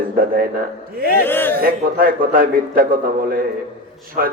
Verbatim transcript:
দেয় না, কোথায় কোথায় মিথ্যা কথা বলে।